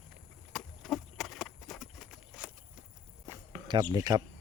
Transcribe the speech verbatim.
ครับนี่ครับ